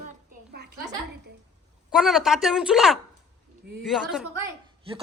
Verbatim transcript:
कोणाला तात्या विंचूला?